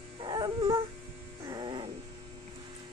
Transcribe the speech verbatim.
Um...